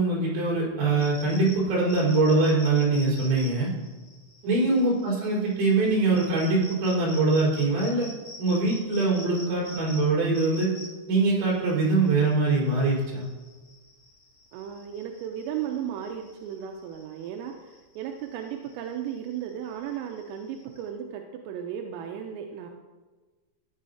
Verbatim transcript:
உங்ககிட்ட ஒரு அ கண்டிப்பு கலந்த அன்போட தான் இருந்தாங்கன்னு நீங்க சொன்னீங்க. நீங்க உங்க பசங்க கிட்டயுமே நீங்க ஒரு கண்டிப்பு கலந்த அன்போட தான் இருக்கீங்களா? இல்ல உங்க வீட்ல உங்களுக்கு காட்டுன அன்ப விட இது வந்து நீங்க காட்டுற விதம் வேற மாரி மாறிடுச்சா? ஆ எனக்கு விதம் வந்து மாறிடுச்சுன்னு தான் சொல்லலாம். ஏன்னா, எனக்கு கண்டிப்பு கலந்து இருந்தது. ஆனா, நான் அந்த கண்டிப்புக்கு வந்து கட்டுப்படவே பயந்தேன். நான்